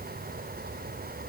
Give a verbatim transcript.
(no speech)